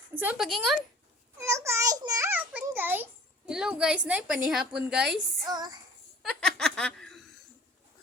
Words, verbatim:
Saan pagingon? Hello guys, na hapon guys. Hello guys, na panihapon guys. Oh.